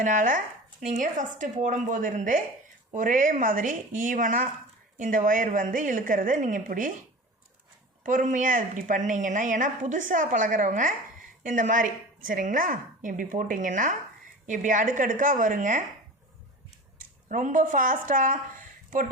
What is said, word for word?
அதனால் நீங்கள் ஃபஸ்ட்டு போடும்போது இருந்தே ஒரே மாதிரி ஈவனாக இந்த ஒயர் வந்து இழுக்கிறத நீங்கள் இப்படி பொறுமையாக இப்படி பண்ணிங்கன்னா, ஏன்னா புதுசாக பழகிறவங்க இந்த மாதிரி சரிங்களா இப்படி போட்டிங்கன்னா இப்படி அடுக்கடுக்காக வருங்க. ரொம்ப ஃபாஸ்ட்டாக